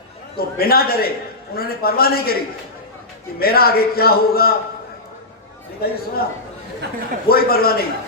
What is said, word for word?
तो बिना डरे उन्होंने परवाह नहीं करी कि मेरा आगे क्या होगा, सुना कोई परवाह नहीं।